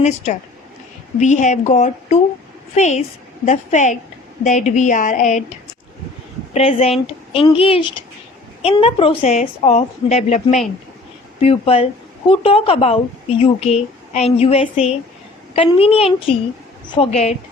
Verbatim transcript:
Minister. We have got to face the fact that we are at present engaged in the process of development. People who talk about U K and U S A conveniently forget